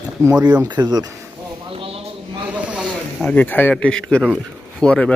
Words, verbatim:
মরিয়ম খেজুর আগে খাইয়া টেস্ট করে পরে